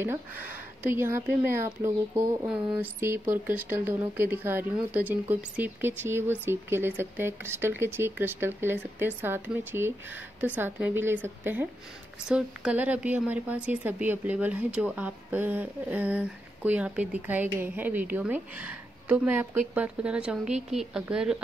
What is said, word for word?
ना। तो यहाँ पे मैं आप लोगों को सीप और क्रिस्टल दोनों के दिखा रही हूँ। तो जिनको सीप के चाहिए वो सीप के ले सकते हैं, क्रिस्टल के चाहिए क्रिस्टल के ले सकते हैं, साथ में चाहिए तो साथ में भी ले सकते हैं। सो कलर अभी हमारे पास ये सभी अवेलेबल हैं जो आप आ, को यहाँ पे दिखाए गए हैं वीडियो में। तो मैं आपको एक बात बताना चाहूँगी कि अगर